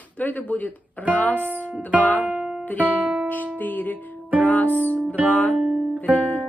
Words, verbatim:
то это будет раз, два, три, четыре, раз, два, три,